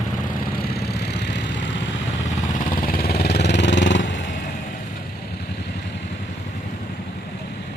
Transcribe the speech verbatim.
(no speech)